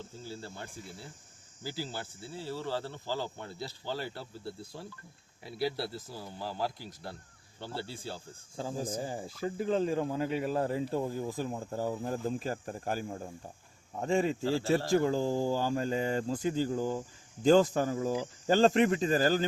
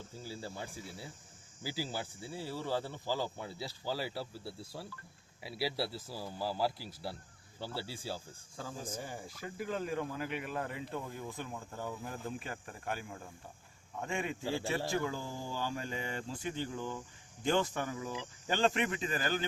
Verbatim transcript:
ತಿಂಗಳಿಂದ ಮಾಡಿಸಿದ್ದೀನಿ, ಮೀಟಿಂಗ್ ಮಾಡಿಸಿದ್ದೀನಿ. ಇವರು ಅದನ್ನು ಫಾಲೋ ಅಪ್ ಮಾಡಿ just follow it up with this one and get the this markings done from the D C office. Sir, ಆಮೇಲೆ ಶೆಡ್ಗಳಲ್ಲಿರೋ ಮನೆಗಳಿಗೆಲ್ಲ rent ಹೋಗಿ ವಸೂಲು ಮಾಡ್ತಾರೆ, ಅವ್ರ ಮೇಲೆ ಧಮಕಿ ಹಾಕ್ತಾರೆ ಖಾಲಿ ಮಾಡು ಅಂತ. ಅದೇ ರೀತಿ ಚರ್ಚ್ಗಳು, ಆಮೇಲೆ ಮಸೀದಿಗಳು, ದೇವಸ್ಥಾನಗಳು ಎಲ್ಲ ಫ್ರೀ ಬಿಟ್ಟಿದ್ದಾರೆ ಎಲ್ಲ.